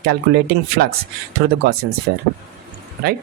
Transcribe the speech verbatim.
calculating flux through the Gaussian sphere, right?